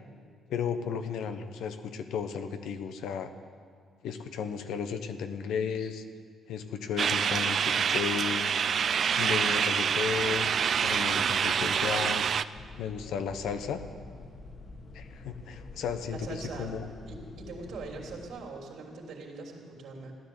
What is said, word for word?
pero por lo general, o sea, escucho todo, o sea, lo que te digo, o sea, he escuchado música de los ochenta en inglés, escucho de vez en cuando un poquito de, de reggaetón, también un poquito de jazz, me gusta la salsa, o sea, La siento que soy salsa. como, ¿Y, y te gusta bailar salsa o solamente te limitas a escucharla?